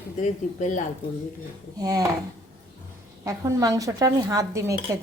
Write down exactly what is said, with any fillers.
ভিতরে দিব্যের লাল পড়বে। হ্যাঁ, এখন মাংসটা আমি হাত দিয়ে মেখে